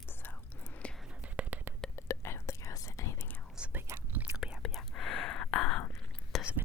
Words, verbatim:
So I don't think I said anything else, but yeah, but yeah, but yeah. Um, this video